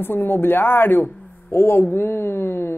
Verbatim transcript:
fundo imobiliário ou algum